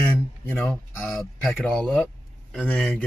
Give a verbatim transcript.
and, you know, uh, pack it all up and then get